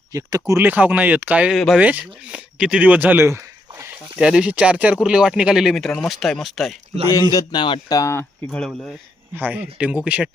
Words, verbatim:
एक तर कुर्ले खाऊक नाही येत काय भावेश, किती दिवस झालं. त्या दिवशी चार चार कुर्ले वाट निघालेले मित्रांनो. मस्त आहे मस्त आहे. नाही वाटता की घडवलं हाय टेंगू की शर्ट